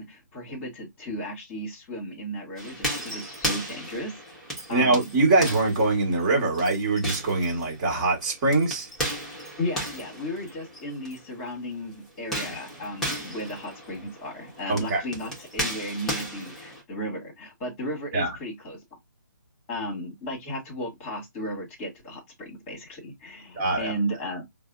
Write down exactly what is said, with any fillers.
prohibited to actually swim in that river just because it's so dangerous. Now, um, you guys weren't going in the river, right? You were just going in like the hot springs? Yeah, yeah. We were just in the surrounding area um, where the hot springs are. Um, okay. Luckily not anywhere near the, the river. But the river yeah. is pretty close. Um, like you have to walk past the river to get to the hot springs, basically. Got it. And uh,